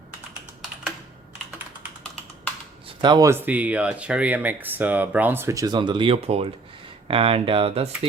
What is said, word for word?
So that was the uh, Cherry M X uh, brown switches on the Leopold, and uh, that's the